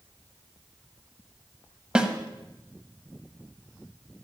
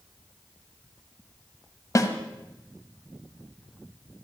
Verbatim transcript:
(no speech)